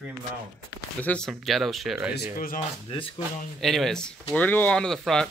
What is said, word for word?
Stream out. This is some ghetto shit right this here. Goes on, this goes on. Anyways, we're gonna go on to the front.